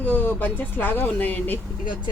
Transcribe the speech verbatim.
Bunches లాగా ఉన్నాయండి. ఇది వచ్చే